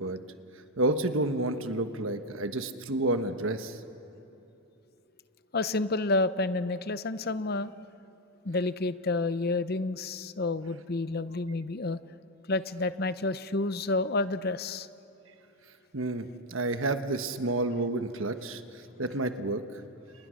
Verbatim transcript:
But I also don't want to look like I just threw on a dress. A simple uh, pendant necklace and some uh, delicate uh, earrings uh, would be lovely. Maybe a clutch that match your shoes uh, or the dress. Hmm, I have this small woven clutch that might work.